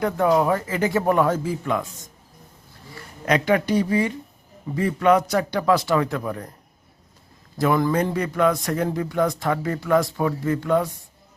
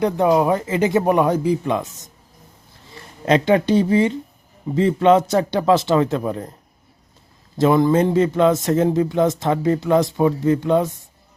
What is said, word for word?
দেওয়া হয় এটাকে বলা হয় বি প্লাস। একটা টিভির বি প্লাস চারটা পাঁচটা হইতে পারে, যেমন main B plus, second B plus, third B plus, fourth B plus,